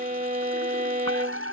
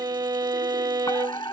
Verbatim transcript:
(no speech)